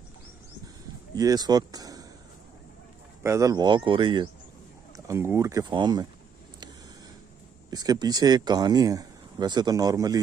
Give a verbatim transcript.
ये इस वक्त पैदल वॉक हो रही है अंगूर के फॉर्म में। इसके पीछे एक कहानी है। वैसे तो नॉर्मली